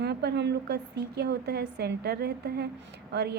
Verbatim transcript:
यहाँ पर हम लोग का सी क्या होता है, सेंटर रहता है। और